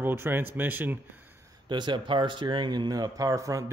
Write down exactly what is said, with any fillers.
Turbo transmission, does have power steering and uh, power front